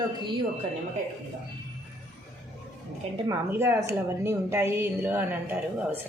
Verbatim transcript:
ఒక నిమ్మకాయ పిండుదాం. ఎందుకంటే మామూలుగా అసలు అవన్నీ ఉంటాయి ఇందులో అని అంటారు, అవసరం